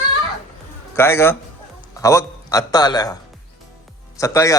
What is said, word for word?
काय ग? हा बघ आत्ता आलाय हा. सकाळी